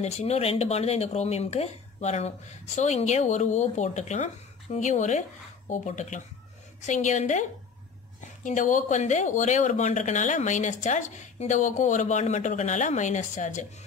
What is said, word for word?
இன்னும் ரெண்டு பாண்ட் தான் இந்த குரோமியம்க்கு வரணும். ஸோ இங்கே ஒரு ஓ போட்டுக்கலாம், இங்கேயும் ஒரு ஓ போட்டுக்கலாம். ஸோ இங்கே வந்து இந்த ஓக்கு வந்து ஒரே ஒரு பாண்ட் இருக்கனால மைனஸ் சார்ஜ், இந்த ஓக்கும் ஒரு பாண்ட் மட்டும் இருக்கனால மைனஸ் சார்ஜ்.